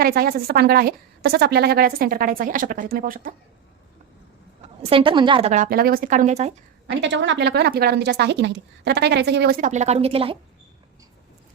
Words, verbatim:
करायचं आहे. असं जसं पानगळा आहे तसंच आपल्याला ह्या गळ्याचं सेंटर काढायचं आहे. अशा प्रकारे तुम्ही पाहू शकता. सेंटर म्हणजे अर्धा गळा आपल्याला व्यवस्थित काढून घ्यायचा आहे आणि त्याच्यावरून आपल्याला कळण आपली गळारुंदी जास्त आहे की नाही ते. तर आता काय करायचं, हे व्यवस्थित आपल्याला काढून घेतलेलं आहे.